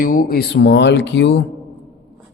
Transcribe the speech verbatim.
Q, small q